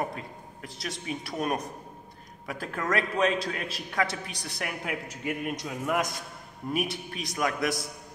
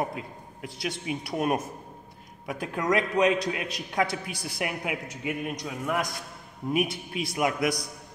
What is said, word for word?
properly. It's just been torn off. But the correct way to actually cut a piece of sandpaper to get it into a nice, neat piece like this